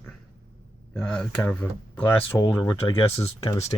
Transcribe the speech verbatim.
uh, kind of a glass holder, which I guess is kind of standard.